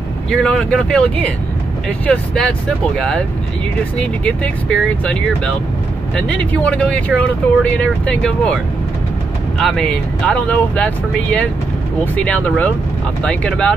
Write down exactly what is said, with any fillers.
you're not gonna fail again. It's just that simple, guys. You just need to get the experience under your belt, and then if you want to go get your own authority and everything, go for it. I mean, I don't know if that's for me yet. We'll see down the road. I'm thinking about it.